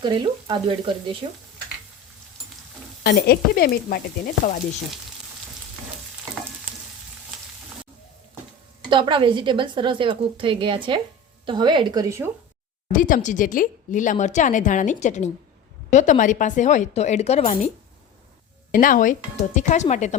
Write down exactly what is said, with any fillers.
કરેલું આદું એડ કરી દઈશું અને એકથી બે મિનિટ માટે તેને થવા દઈશું. તો આપણા વેજીટેબલ સરસ એવા કૂક થઈ ગયા છે. તો હવે એડ કરીશું અડધી ચમચી જેટલી લીલા મરચાં અને ધાણાની ચટણી. જો તમારી પાસે હોય તો એડ કરવાની, ના હોય તો તીખાશ માટે